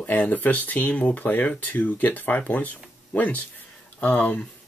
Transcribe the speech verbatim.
and the first team or player to get five points wins. Um,